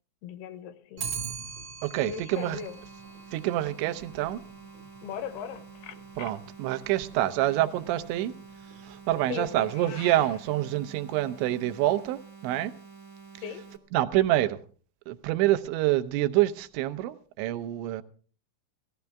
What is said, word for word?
Digamos assim. Ok, fica, Mar... fica Marrakech então? Bora, bora. Pronto, Marrakech está. Já, já apontaste aí? Ora bem, sim, já sabes, o avião são uns duzentos e cinquenta ida e volta, não é? Sim. Não, primeiro, primeiro uh, dia dois de setembro é o, uh,